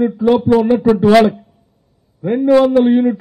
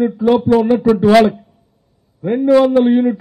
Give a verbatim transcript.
unit లోపల ఉన్నటువంటి వాళ్ళకి రెండు వందల యూనిట్